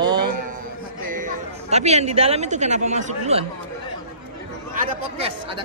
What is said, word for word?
Oh. Tapi yang di dalam itu kenapa masuk duluan? Ada podcast, ada